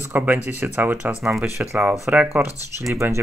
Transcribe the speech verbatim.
Wszystko będzie się cały czas nam wyświetlało w records, czyli będzie